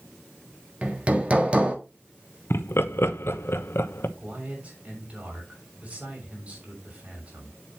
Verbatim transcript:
Quiet and dark, beside him stood the phantom,